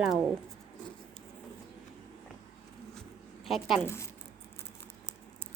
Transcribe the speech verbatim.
เราแพ็กกัน